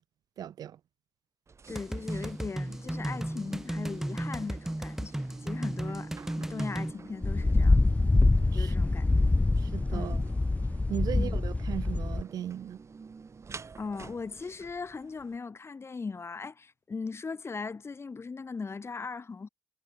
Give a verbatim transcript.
调调。对，就是有一点就是爱情还有遗憾那种感觉，其实很多东亚爱情片都是这样子，有这种感觉。是的。你最近有没有看什么电影呢？哦，我其实很久没有看电影了。哎，嗯，说起来最近不是那个哪吒二很